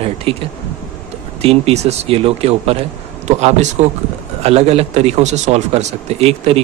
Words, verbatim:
है, ठीक है, तीन पीसेस ये लोग के ऊपर है। तो आप इसको अलग अलग तरीक़ों से सॉल्व कर सकते हैं। एक तरीका